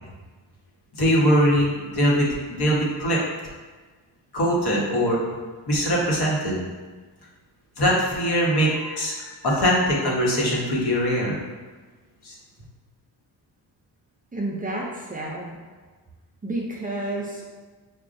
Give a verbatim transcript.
They worry they'll be, they'll be clipped, quoted, or misrepresented. That fear makes authentic conversation pretty rare. And that's sad because